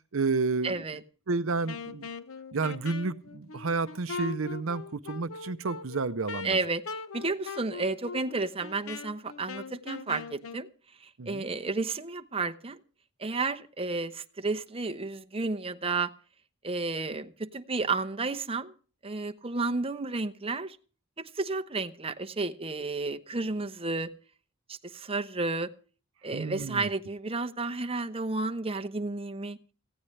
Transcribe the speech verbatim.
Eee, Evet. şeyden, yani, günlük hayatın şeylerinden kurtulmak için çok güzel bir alan müzik. Evet. Biliyor musun, eee, çok enteresan, ben de sen fa anlatırken fark ettim. Hı hı. Eee, resim yaparken eğer, eee, stresli, üzgün ya da, eee, kötü bir andaysam, eee, kullandığım renkler hep sıcak renkler. Eee, şey, eee, kırmızı, işte, sarı, eee, vs. Hımm. gibi biraz daha herhâlde o an gerginliğimi